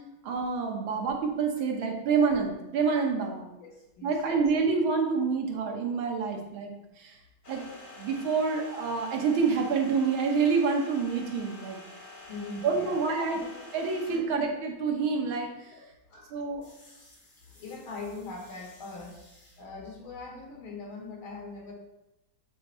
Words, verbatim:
Uh, Baba people said like Premanand, Premanand Baba. Yes, Like yes, I yes. really want to meet her in my life. Like like before uh, anything happened to me, I really want to meet him. Like don't know why I very feel connected to him. Like so Even I do have that urge. Uh, just when I've been to Vrindavan, but I have never